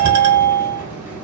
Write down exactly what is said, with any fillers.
(no speech)